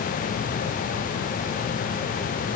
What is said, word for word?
(no speech)